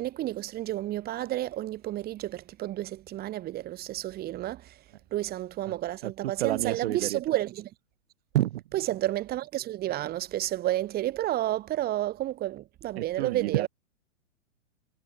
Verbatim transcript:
e quindi costringevo mio padre ogni pomeriggio per tipo due settimane a vedere lo stesso film. Lui, santuomo con la È santa tutta la pazienza, mia l'ha visto solidarietà. pure. Poi si addormentava anche sul divano spesso e volentieri, però, però comunque va E bene, tu lo gli vedeva. dai